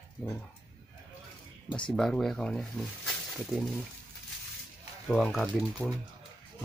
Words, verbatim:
Tuh. Masih baru ya kawan ya, nih seperti ini nih. Ruang kabin pun